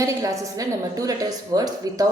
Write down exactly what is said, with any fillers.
classes la nama two letters words without